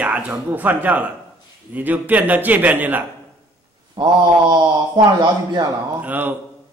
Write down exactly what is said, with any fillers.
俩脚步犯教了，你就变到这边去了。哦，换了牙就变了啊。哦。